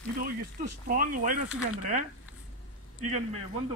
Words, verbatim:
ಇದು ಎಷ್ಟು strong virus ಇದೆ ಅಂದ್ರೆ ಈಗ ಒಂದು